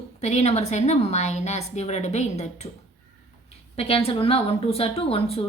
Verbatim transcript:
பெரிய number side minus divided by இந்த two. இப்போ கேன்சல் பண்ணுமா one two sir two one two